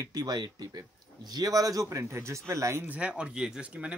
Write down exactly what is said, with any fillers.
अस्सी बाई अस्सी पे। ये वाला जो प्रिंट है जिसपे लाइंस है और ये जो इसकी मैंने